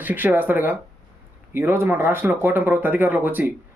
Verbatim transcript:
శిక్ష వేస్తాడుగా. ఈరోజు మన రాష్ట్రంలో కూటమి ప్రభుత్వ అధికారంలోకి వచ్చి